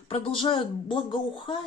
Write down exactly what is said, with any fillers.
продолжают благоухать.